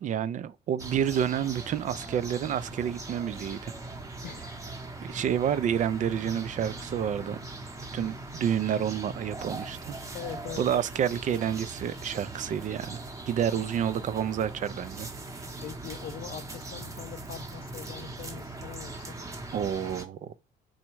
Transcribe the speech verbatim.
Yani o bir dönem bütün askerlerin askere gitme müziğiydi. Bir şey vardı, İrem Derici'nin bir şarkısı vardı. Bütün düğünler onunla yapılmıştı. Evet, Bu da evet. askerlik eğlencesi şarkısıydı yani. Gider uzun yolda kafamızı açar bence. Peki o zaman Alparslan şu anda Fatma Sevda'nın sen müzik çalamıyorsun. Oo.